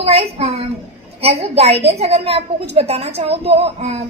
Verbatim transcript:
guys as a guidance अगर मैं आपको कुछ बताना चाहूँ तो uh,